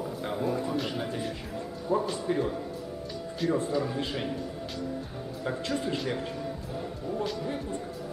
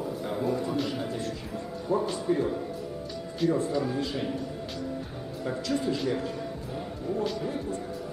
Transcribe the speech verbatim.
Корпус вперед. Вперед в сторону движения. Так чувствуешь легче? Вот, выпуск.